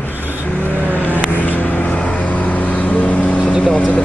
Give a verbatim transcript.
这就刚好这个